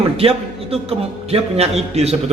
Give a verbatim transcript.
Dia itu dia punya ide sebetulnya.